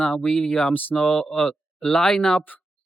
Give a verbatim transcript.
Williams, no, lineup